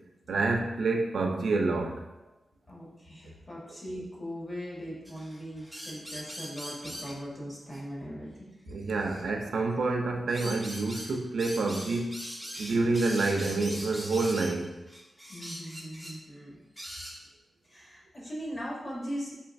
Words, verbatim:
But I have played P U B G a lot. Okay. PUBG, COVID, it only said just a lot to cover those time and everything. Yeah, at some point of time, I used to play P U B G during the night. I mean, it was whole night. Mm-hmm. Actually, now PUBG is